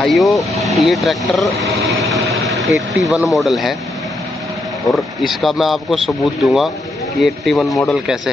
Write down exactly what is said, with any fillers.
भाइयों ये ट्रैक्टर इक्यासी मॉडल है और इसका मैं आपको सबूत दूंगा कि इक्यासी मॉडल कैसे